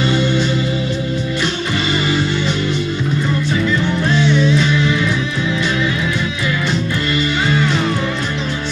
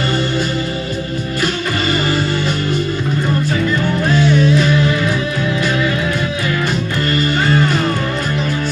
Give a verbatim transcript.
(no speech)